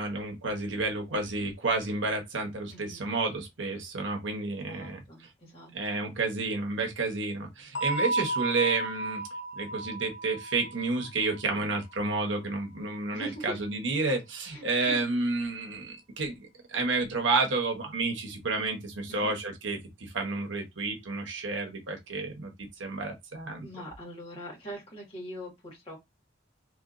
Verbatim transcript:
hanno un quasi livello quasi quasi imbarazzante allo stesso Mh-mh. modo spesso, no, quindi è Certo, è esatto. un casino, un bel casino. E invece sulle, mhmm, le cosiddette fake news, che io chiamo in altro modo che non non non è il caso di dire, ehm, che hai mai trovato amici sicuramente sui Mh-mh. social che che ti fanno un retweet, uno share di qualche notizia imbarazzante? Ma allora, calcola che io purtro